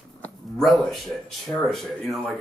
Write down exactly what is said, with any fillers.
relish it, cherish it, you know, like